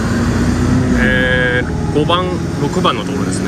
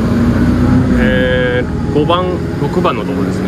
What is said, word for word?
えー、ごばんろくばんのところですね。